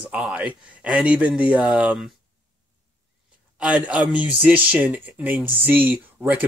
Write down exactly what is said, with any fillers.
eye, and even the um, an, a musician named Z recommended